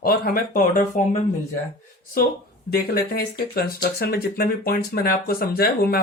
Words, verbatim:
और हमें powder form में मिल जाए। सो देख लेते हैं इसके कंस्ट्रक्शन में जितने भी पॉइंट्स मैंने आपको समझाया वो मैं